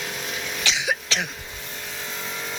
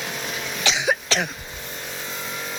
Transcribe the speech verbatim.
(no speech)